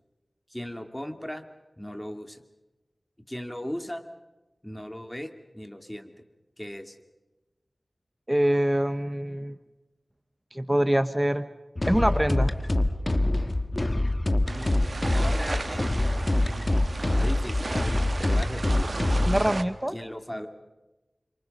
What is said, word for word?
Quien lo compra no lo usa. Y quien lo usa no lo ve ni lo siente. ¿Qué es? Eh, ¿Qué podría ser? Es una prenda. ¿Una herramienta? ¿Quién lo fabrica?